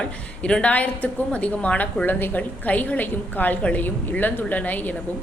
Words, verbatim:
இரண்டாயிரத்துக்கும் அதிகமான குழந்தைகள் கைகளையும் கால்களையும் இழந்துள்ளன எனவும்